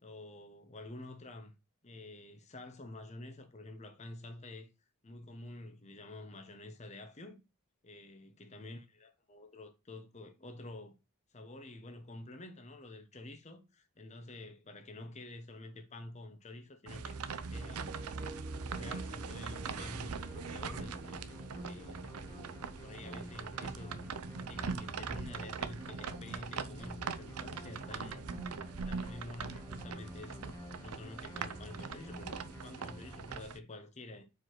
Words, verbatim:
o, o alguna otra eh, salsa o mayonesa. Por ejemplo, acá en Salta es muy común lo que le llamamos mayonesa de apio, eh, que también le da como otro toque, otro sabor y bueno, complementa, ¿no? Lo del chorizo. Entonces, para que no quede solamente pan con chorizo, sino que eh, por ahí a veces eso es lo que termina de hacer que la experiencia de comer sea tan, tan memorable, justamente eso. No solamente con pan con chorizo, porque pan con chorizo puede hacer cualquiera